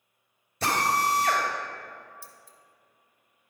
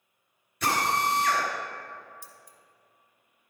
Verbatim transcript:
(no speech)